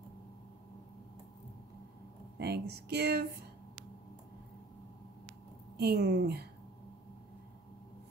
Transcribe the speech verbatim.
Thanksgiving.